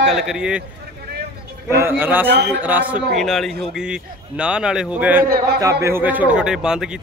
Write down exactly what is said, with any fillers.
गल करिए रस रस पीने वाली हो गई, नान वाले हो गए, ढाबे हो गए छोटे छोटे बंद किए